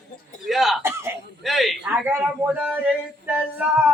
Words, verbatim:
நகர முதலில்